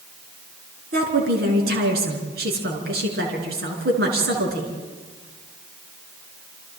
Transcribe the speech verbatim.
That would be very tiresome, she spoke as she flattered herself with much subtlety.